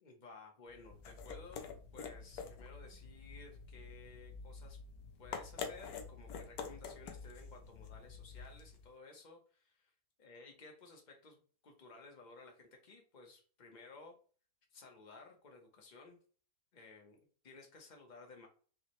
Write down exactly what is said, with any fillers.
Va, bueno, te puedo, pues, primero decir qué cosas puedes hacer, como qué recomendaciones te den en cuanto a modales sociales y todo eso, eh, y qué, pues, aspectos culturales valora la gente aquí. Pues, primero, saludar con educación. Em, tienes que saludar de ma